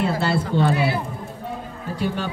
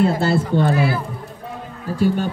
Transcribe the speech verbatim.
nice squad.